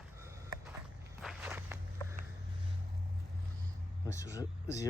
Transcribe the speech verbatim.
Ось уже з'являється.